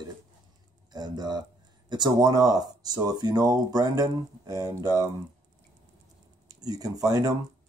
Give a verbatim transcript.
And uh, it's a one-off. So if you know Brendan and um, you can find him,